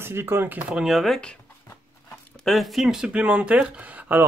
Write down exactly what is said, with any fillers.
silicone qui est fourni avec, un film supplémentaire. Alors